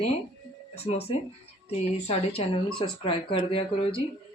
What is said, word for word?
ਸਮੋਸੇ ਤੇ ਸਾਡੇ ਚੈਨਲ ਨੂੰ ਸਬਸਕ੍ਰਾਈਬ ਕਰ ਦਿਆ ਕਰੋ ਜੀ।